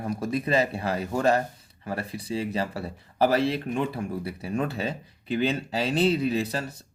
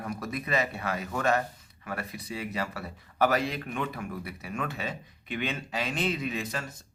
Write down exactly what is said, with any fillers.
हमको दिख रहा है कि हाँ ये हो रहा है, हमारा फिर से एग्जाम्पल है। अब आइए एक नोट हम लोग देखते हैं। नोट है कि व्हेन एनी रिलेशन